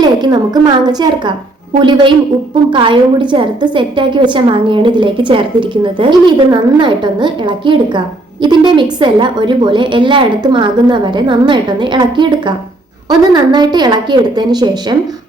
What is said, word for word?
ഇതിലേക്ക് നമുക്ക് മാങ്ങ ചേർക്കാം. ഉലുവയും ഉപ്പും കായവും കൂടി ചേർത്ത് സെറ്റാക്കി വെച്ച മാങ്ങയാണ് ഇതിലേക്ക് ചേർത്തിരിക്കുന്നത്. ഇനി ഇത് നന്നായിട്ടൊന്ന് ഇളക്കിയെടുക്കാം. ഇതിന്റെ മിക്സ് എല്ലാം ഒരുപോലെ എല്ലായിടത്തും ആകുന്ന വരെ നന്നായിട്ടൊന്ന് ഇളക്കിയെടുക്കാം. ഒന്ന് നന്നായിട്ട് ഇളക്കിയെടുത്തതിന് ശേഷം